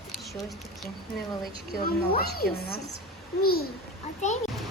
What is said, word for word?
Ще ось такі невеличкі обновочки у нас.